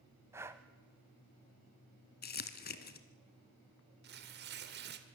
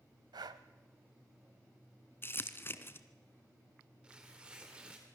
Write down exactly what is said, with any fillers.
(no speech)